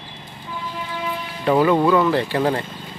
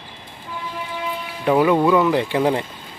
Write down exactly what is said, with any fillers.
డౌన్లో ఊరు ఉంది కిందనే.